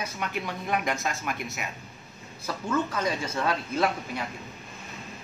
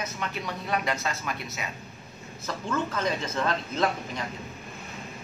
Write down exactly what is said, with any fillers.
Semakin menghilang dan saya semakin sehat. sepuluh kali aja sehari hilang tuh penyakit.